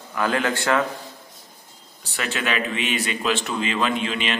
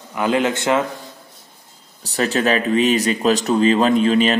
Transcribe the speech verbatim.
आले लक्षात. Such that V is equals to V one union